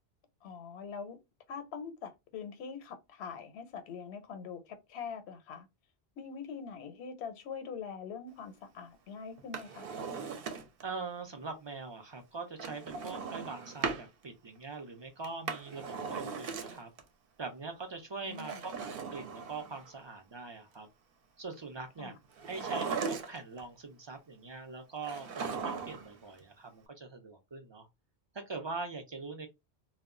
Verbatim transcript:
อ๋อแล้วถ้าต้องจัดพื้นที่ขับถ่ายให้สัตว์เลี้ยงในคอนโดแคบๆล่ะคะมีวิธีไหนที่จะช่วยดูแลเรื่องความสะอาดง่ายขึ้นไหมคะเอ่อสำหรับแมวอะครับก็จะใช้เป็นพวกกระดาษทรายแบบปิดอย่างเงี้ยหรือไม่ก็มีระบบการกลิ่นครับแบบเนี้ยก็จะช่วยมาควบคุมกลิ่นแล้วก็ความสะอาดได้อะครับส่วนสุนัขเนี่ยค่ะให้ใช้เป็นพวกแผ่นรองซึมซับอย่างเงี้ยแล้วก็ควรจะต้องเปลี่ยนบ่อยๆอะครับมันก็จะสะดวกขึ้นเนาะถ้าเกิดว่าอยากจะรู้ใน